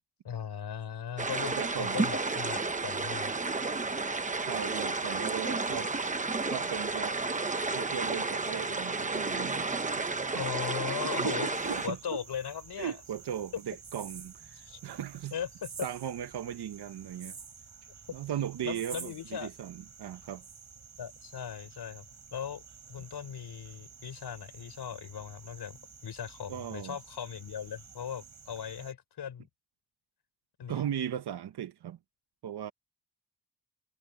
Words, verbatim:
อา ก็คือพวกเขาก็หนักใช่ไหมครับก่อนหน้านี้? ใช่พี่ เหมือนโดนแบบว่า แบบว่าส่งมาแบบโอเค อะไรของ อะไรอย่างงี้ อ๋อ โอ้โฮ หัวโจกเลยนะครับเนี่ย หัวโจก เด็กกล่อม สร้างห้องให้เขามายิงกัน อะไรอย่างเงี้ย ก็สนุกแดลี้ ว แลครับ ้วแบมบีวมิชา สีสัน อา ครับ อ ใช่ ใช่ครับ แล้วคุณต้นมีวิชาไหนที่ชอบอีกบ้างไหมครับ? นอกจากวิชาคอม ก็ หรือชอบคอมอย่างเดียวเลย? เพราะแบบเอาไว้ให้ ก เพื่อน อันนก็ี้ มีภาษาอังกฤษครับ เพราะว่า